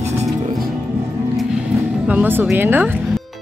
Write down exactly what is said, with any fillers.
Vamos subiendo.